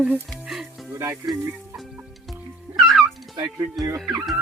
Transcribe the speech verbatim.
ได้ครึ่งได้ครึ่งเดียว